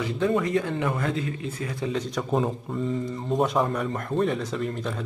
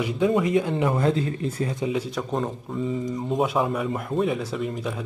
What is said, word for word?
جدا، وهي أنه هذه الإنسيهات التي تكون مباشرة مع المحول على سبيل المثال